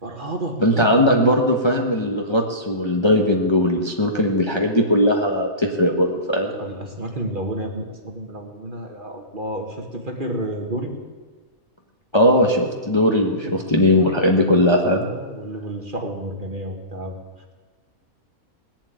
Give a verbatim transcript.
فرهضة انت عندك برضو فاهم الغطس والدايفنج والسنوركلينج، الحاجات دي كلها بتفرق برضو فاهم. انا سمعت الملونه يا ابني، اسماك الملونه يا الله، شفت فاكر دوري؟ اه شفت دوري وشفت نيم والحاجات دي كلها فاهم. اه وال- والشعب المرجانيه وبتاع.